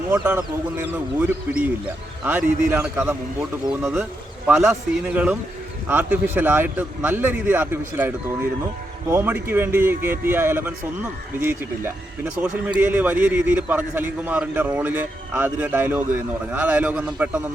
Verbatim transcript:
എങ്ങോട്ടാണ് പോകുന്നതെന്ന് ഒരു പിടിയുമില്ല. ആ രീതിയിലാണ് കഥ മുമ്പോട്ട് പോകുന്നത്. പല സീനുകളും ആർട്ടിഫിഷ്യലായിട്ട്, നല്ല രീതിയിൽ ആർട്ടിഫിഷ്യലായിട്ട് തോന്നിയിരുന്നു. കോമഡിക്ക് വേണ്ടി കയറ്റിയ എലമെൻറ്റ്സ് ഒന്നും വിജയിച്ചിട്ടില്ല. പിന്നെ സോഷ്യൽ മീഡിയയിൽ വലിയ രീതിയിൽ പറഞ്ഞ സലീം കുമാറിൻ്റെ റോളിൽ അതിൽ ഡയലോഗ് എന്ന് പറഞ്ഞു, ആ ഡയലോഗൊന്നും പെട്ടെന്നൊന്നും